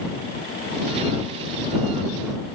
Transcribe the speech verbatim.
(no speech)